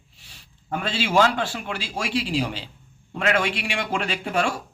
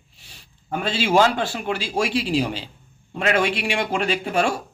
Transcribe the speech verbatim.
আমরা যদি one percent করে দিই ঐকিক নিয়মে, তোমরা এটা ঐকিক নিয়মে করে দেখতে পারো।